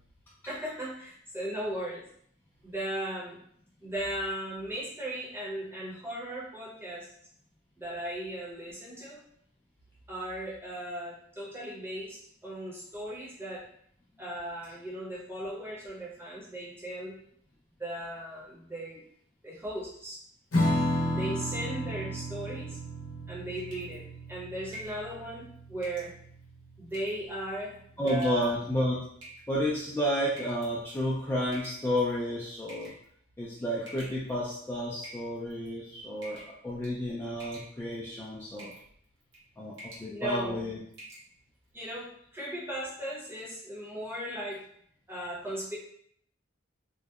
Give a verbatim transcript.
So no worries. The the mystery and, and horror podcasts that I uh, listen to are uh, totally based on stories that uh, you know the followers or the fans they tell the the the hosts. They send their stories and they read it. And there's another one where they are Oh, the but but but it's like uh, true crime stories, or it's like creepypasta stories, or original creations of uh, of the no, public. you know, creepypastas is more like uh, conspiracy